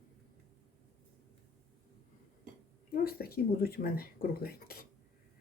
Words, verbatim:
Ось такі будуть в мене кругленькі.